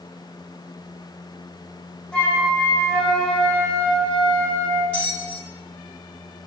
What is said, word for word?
(no speech)